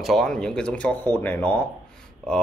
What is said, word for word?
chó những cái giống chó khôn này nó uh,